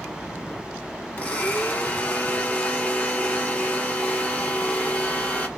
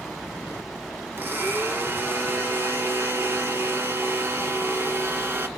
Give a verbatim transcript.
(no speech)